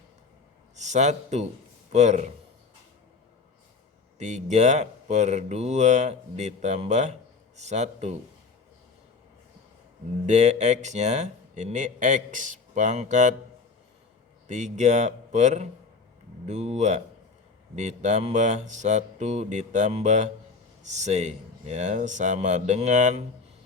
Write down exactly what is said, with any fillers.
satu per tiga per dua ditambah satu. Dx-nya ini X pangkat tiga per dua ditambah satu ditambah C, ya, sama dengan